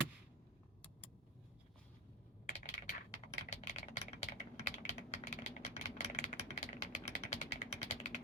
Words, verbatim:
(no speech)